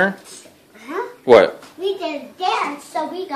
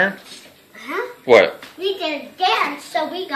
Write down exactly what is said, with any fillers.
Uh-huh. What? We did dance, so we got